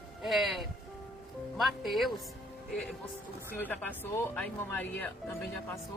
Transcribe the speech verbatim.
É, Mateus, o senhor já passou, a irmã Maria também já passou.